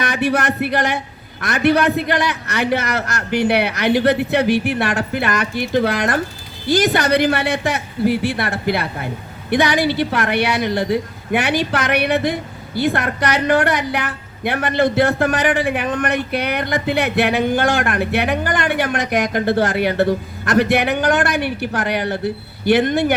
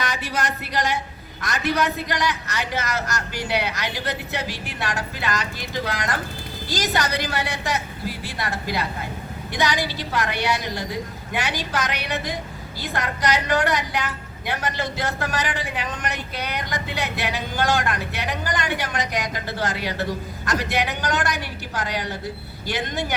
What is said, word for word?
ആദിവാസികളെ ആദിവാസികളെ പിന്നെ അനുവദിച്ച വിധി നടപ്പിലാക്കിയിട്ട് വേണം ഈ ശബരിമലത്തെ വിധി നടപ്പിലാക്കാൻ. ഇതാണ് എനിക്ക് പറയാനുള്ളത്. ഞാൻ ഈ പറയുന്നത് ഈ സർക്കാരിനോടല്ല, ഞാൻ പറഞ്ഞ ഉദ്യോഗസ്ഥന്മാരോടല്ല, നമ്മളെ ഈ കേരളത്തിലെ ജനങ്ങളോടാണ്. ജനങ്ങളാണ് നമ്മളെ കേൾക്കേണ്ടതും അറിയേണ്ടതും. അപ്പൊ ജനങ്ങളോടാണ് എനിക്ക് പറയാനുള്ളത്. എന്ന്